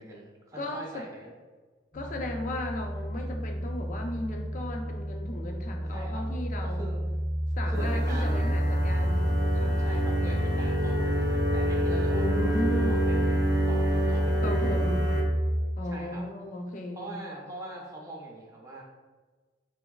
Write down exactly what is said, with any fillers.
ค่ก็อยๆแส ใส่ไปเลยก็แสดงว่าเราไม่จำเป็นต้องแบบว่ามีเงินก้อนเป็นเงินถุงเงินถังเอาใช่ครับเท่าที่เราก็คือสาคือมารถที่จะบในการริหารจัดการค่ะใช่ครับเพื่อเป็นการออมแต่อันนี้เราจะอืมออกเป็นกองทุนออกเป็นกองทุน อ๋อใช่ครับโอเคเพราะว่าเพราะว่าเขามองอย่างนี้ครับว่า